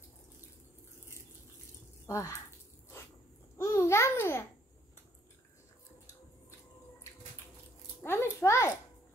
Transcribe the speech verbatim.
Wow. Mmm, yummy. Let me try it.